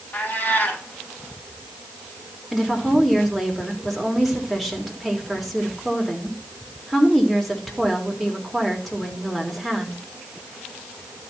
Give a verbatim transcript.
And if a whole year's labor was only sufficient to pay for a suit of clothing, how many years of toil would be required to win Yoletta's hand?